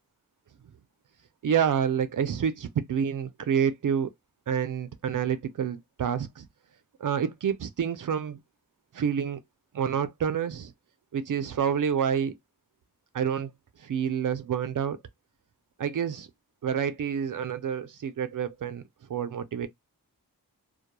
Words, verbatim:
Yeah, like I switch between creative and analytical tasks. Uh, it keeps things from feeling monotonous, which is probably why I don't feel as burned out. I guess variety is another secret weapon for motivate.